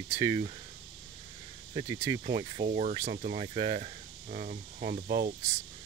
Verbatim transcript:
fifty-two point four, something like that, um, on the volts.